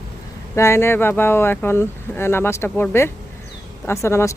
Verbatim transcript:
রায়ানের বাবাও এখন নামাজটা পড়বে, আসর নামাজটা